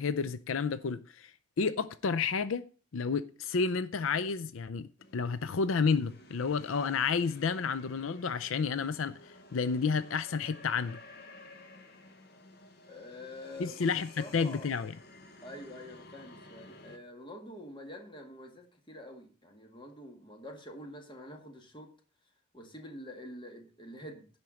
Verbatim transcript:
هيدرز الكلام ده كله. ايه اكتر حاجه لو سي ان انت عايز يعني لو هتاخدها منه اللي هو اه انا عايز ده من عند رونالدو عشاني انا مثلا لان دي احسن حته عنده، ايه السلاح الفتاك بتاعه يعني؟ ايوه ايوه انا فاهم السؤال. آه، رونالدو مليان مميزات كتيره قوي، يعني رونالدو ما اقدرش اقول مثلا انا هاخد الشوط واسيب ال- ال- الهيد